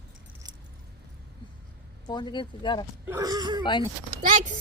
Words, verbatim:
ਪਹੁੰਚ ਗਏ ਸੀ ਘਰ।